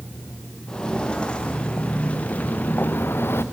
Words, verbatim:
(no speech)